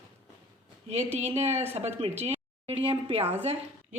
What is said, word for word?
ये तीन सब्ज़ मिर्ची हैं, मीडियम प्याज है, ये